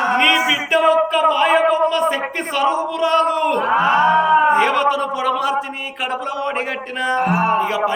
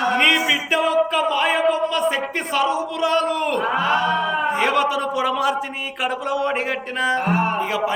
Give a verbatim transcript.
నీ బిడ్డ ఒక్క మాయబొమ్మ శక్తి స్వరూపురాలు దేవతను పొడమార్చి నీ కడుపులో ఓడిగట్టిన ఇక